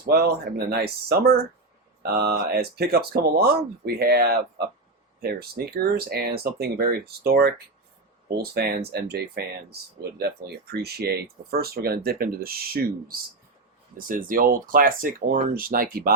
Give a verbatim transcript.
Well, having a nice summer. Uh, as pickups come along, we have a pair of sneakers and something very historic. Bulls fans, M J fans would definitely appreciate. But first, we're going to dip into the shoes. This is the old classic orange Nike box.